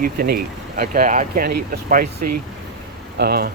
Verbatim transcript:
you can eat. Okay, I can't eat the spicy uh,